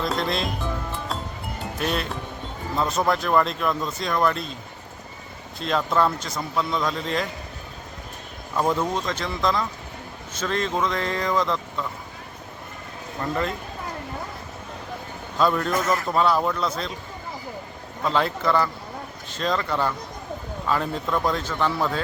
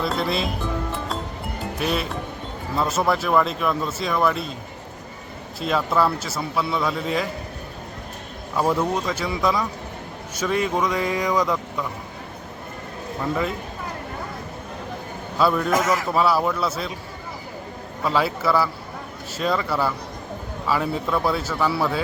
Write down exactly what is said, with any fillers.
पद्धतीने हे नरसोबाची वाडी किंवा नरसिंहवाडीची यात्रा आमची संपन्न झालेली आहे। अवधूत चिंतन श्री गुरुदेव दत्त। मंडळी, हा व्हिडिओ जर तुम्हाला आवडला असेल तर लाईक करा, शेअर करा आणि मित्रपरिचितांमध्ये